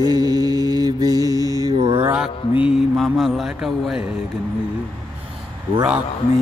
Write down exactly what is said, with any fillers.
Baby, rock me, mama, like a wagon wheel. Rock me.